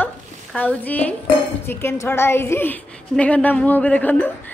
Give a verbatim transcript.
खाऊजी chicken छड़ा देखो मुँह को देखो